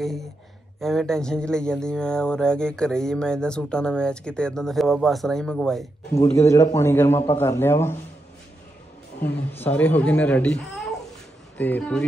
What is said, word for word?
ਐਵੇਂ ਟੈਨਸ਼ਨ 'ਚ ਲਈ ਜਾਂਦੀ ਮੈਂ ਉਹ ਰਹਿ ਕੇ ਘਰੇ ਹੀ ਮੈਂ ਇੱਦਾਂ ਸੂਟਾਂ ਨਾਲ ਮੈਚ ਕੀਤੇ ਇੱਦਾਂ ਦਾ ਫਿਰ ਬੱਸ ਰਾਹੀਂ ਮੰਗਵਾਏ। ਗੁਟਕੇ ਦਾ ਜਿਹੜਾ ਪਾਣੀ ਗਰਮ ਆਪਾਂ ਕਰ ਲਿਆ ਵਾ, ਹੁਣ ਸਾਰੇ ਹੋ ਗਏ ਨੇ ਰੈਡੀ ਤੇ ਪੂਰੀ